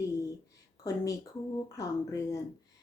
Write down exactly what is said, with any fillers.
คนมีคู่ครองเรือน